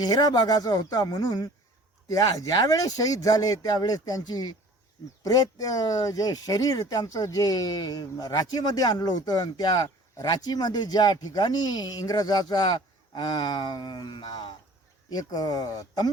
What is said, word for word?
चेहरा बघायचा होता म्हणून त्या ज्यावेळेस शहीद झाले त्यावेळेस त्यांची प्रेत जे शरीर त्यांचं जे रांचीमध्ये आणलं होतं आणि त्या रांचीमध्ये ज्या ठिकाणी इंग्रजाचा एक तंबू